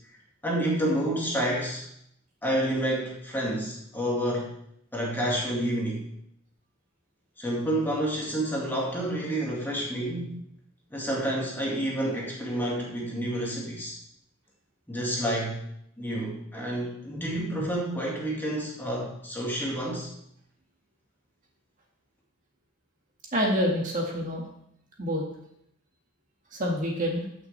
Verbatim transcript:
And if the mood strikes, I'll invite friends over for a casual evening. Simple conversations and laughter really refresh me. And sometimes I even experiment with new recipes, just like you. And do you prefer quiet weekends or social ones? I enjoy a mix of, you know, both. Some weekend